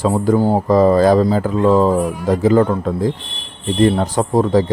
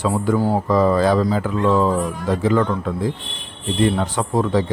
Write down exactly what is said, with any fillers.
సముద్రం ఒక యాభై మీటర్ల దగ్గరలో ఉంటుంది. ఇది నర్సాపూర్ దగ్గర.